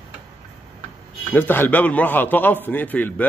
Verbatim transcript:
نفتح الباب، المروحه هتقف، نقفل الباب.